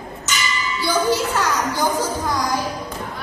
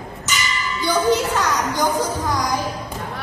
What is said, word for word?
ยกที่สามยกสุดท้าย